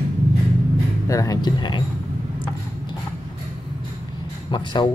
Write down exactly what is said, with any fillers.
Đây là hàng chính hãng, mặt sau